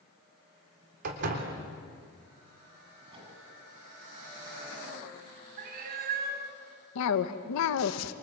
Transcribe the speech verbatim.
No, no.